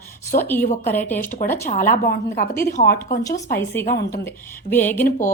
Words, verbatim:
So ఈ ఒక్క taste కూడా చాలా బాగుంటుంది. కాకపోతే ఇది హాట్ కొంచెం స్పైసీగా ఉంటుంది. వేగిన పో